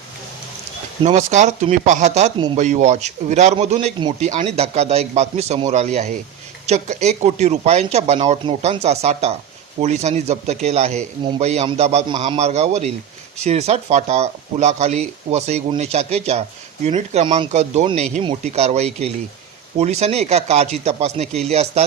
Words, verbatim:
नमस्कार, तुम्ही पाहतात मुंबई वॉच। विरारमधून एक मोठी आणि धक्कादायक बातमी समोर आली आहे। चक्क एक कोटी रुपयांच्या बनावट नोटांचा साठा पोलिसांनी जप्त केला आहे। मुंबई अहमदाबाद महामार्गावरील शिरसाट फाटा पुलाखाली वसई गुन्हे शाखेच्या युनिट क्रमांक दोन ने ही मोठी कारवाई केली। पोलिसांनी एका कारची तपासणी केली असता